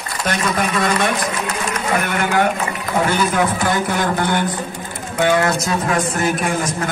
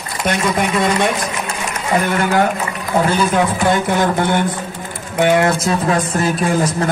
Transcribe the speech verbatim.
Thank you, thank you very much. Adevidanga, a release of tricolor balloons by our chief guest Sri K. Lakshmi.